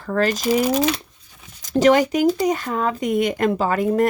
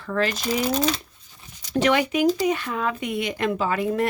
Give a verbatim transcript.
encouraging. Do I think they have the embodiment